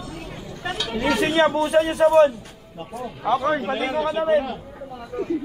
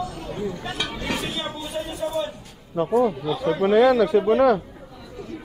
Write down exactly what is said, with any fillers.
Linisin niya, buhusan niyo sabon. Naku, nagsabon na yan, nagsabon na.